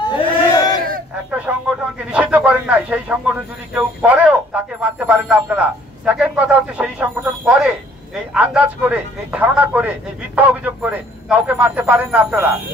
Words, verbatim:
একটা সংগঠনকে নিষিদ্ধ করেন নাই, সেই সংগঠন যদি কেউ করেও তাকে মারতে পারেন না আপনারা। সেকেন্ড কথা হচ্ছে সেই সংগঠন করে এই আন্দাজ করে এই ধারণা করে এই মিথ্যা অভিযোগ করে কাউকে মারতে পারেন না আপনারা।